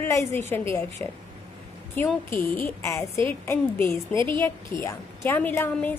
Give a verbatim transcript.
neutralisation reaction, क्योंकि acid and base ने react किया, क्या मिला हमें,